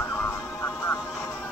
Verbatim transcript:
(no speech)